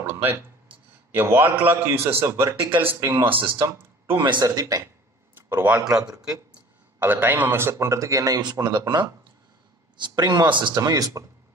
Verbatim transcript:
problem है. A wall clock uses a vertical spring mass system to measure the time. ஒரு wall clock இருக்கு, அதை டைமை measure பண்ணுறதுக்கு என்ன யூஸ் பண்ணுது அப்படின்னா ஸ்ப்ரிங் மாஸ் சிஸ்டமை யூஸ் பண்ணுது.